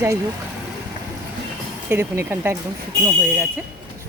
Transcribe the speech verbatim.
যাই হোক, এই দেখুন এখানটা একদম শুকনো হয়ে গেছে,